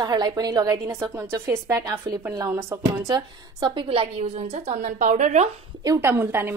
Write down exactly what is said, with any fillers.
लाई पनि लगाइदिन सक्नुहुन्छ फेस प्याक आफूले पनि लाउन सक्नुहुन्छ सबैको लागि युज हुन्छ चन्दन पाउडर र एउटा मुल्तानी